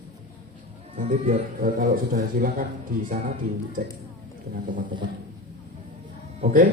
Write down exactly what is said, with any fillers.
Nanti biar e, kalau sudah silakan di sana dicek dengan teman-teman. Oke?